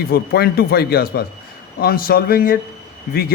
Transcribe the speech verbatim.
Four point two five के आसपास. On solving it we